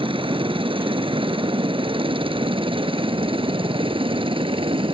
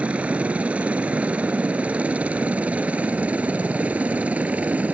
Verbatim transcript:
(no speech)